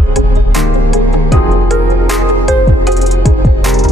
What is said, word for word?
(no speech)